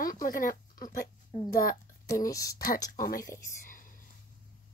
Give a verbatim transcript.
We're gonna put the finished touch on my face.